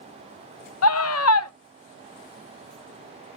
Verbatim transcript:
(no speech)